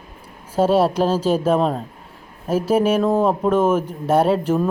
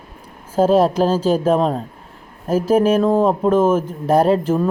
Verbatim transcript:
సరే అట్లనే చేద్దామని. అయితే నేను అప్పుడు డైరెక్ట్ జున్ను